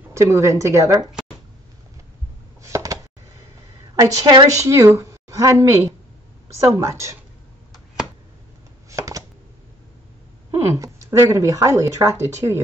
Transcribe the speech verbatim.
to move in together. I cherish you and me so much. Hmm, they're going to be highly attracted to you.